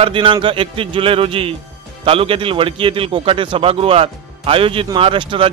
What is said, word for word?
दिनांक एकतीस जुलै रोजी तालुक्यातील वडकी येथील कोकाटे सभागृहात आयोजित महाराष्ट्र